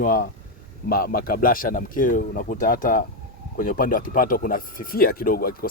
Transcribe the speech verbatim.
makablasha na mkewe, unakuta hata kwenye upande wa kipato kuna fifia kidogo.